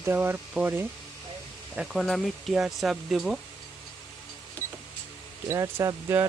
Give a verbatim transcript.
দেওয়ার পরে এখন আমি টিয়ার চাপ দেব। টিয়ার চাপ দেওয়ার